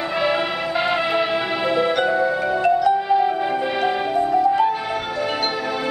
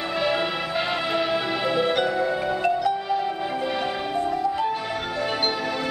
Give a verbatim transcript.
(no speech)